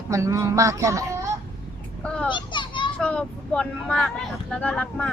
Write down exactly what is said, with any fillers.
มันมากแค่ไหนก็ชอบฟุตบอลมากเลยครับแล้วก็รักมาก